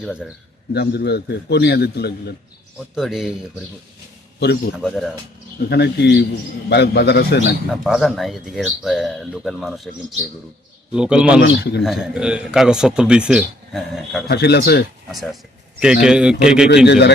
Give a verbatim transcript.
বাজারে জামদুর বাজার থেকে কোন নিয়ে যেতে লাগলেন? ও তো হরিপুর হরিপুর বাজারে। ওখানে কি বাজার আছে নাকি? না বাজার নাই, এদিকে লোকাল মানুষে কিনছে গরু। লোকাল মানুষ কিনছে, কাগজপত্র দিয়েছে? হ্যাঁ হ্যাঁ কাগজ আছে আছে। কে কে কে কে কিনছে?